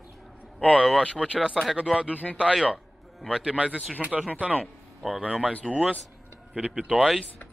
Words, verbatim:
Ó, eu acho que vou tirar essa regra do, do juntar aí, ó. Não vai ter mais esse junta-junta, não. Ó, ganhou mais duas. Felipe Toys.